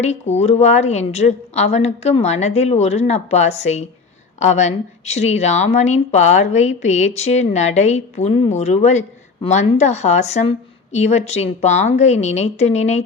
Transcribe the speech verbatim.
அப்படி கூறுவார் என்று அவனுக்கு மனதில் ஒரு நப்பாசை. அவன் ஸ்ரீராமனின் பார்வை, பேச்சு, நடை, புன்முறுவல், மந்தஹாசம் இவற்றின் பாங்கை நினைத்து நினைத்து